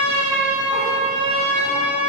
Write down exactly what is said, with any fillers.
(no speech)